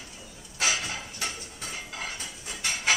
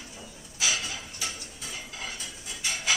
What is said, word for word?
(no speech)